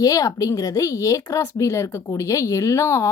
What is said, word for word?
ஏ அப்படிங்கிறது A cross பியில் இருக்கக்கூடிய எல்லா